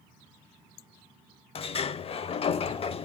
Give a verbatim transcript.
(no speech)